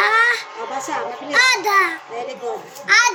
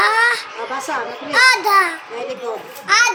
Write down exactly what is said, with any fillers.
Nabasa. Ada. Very good. Ada.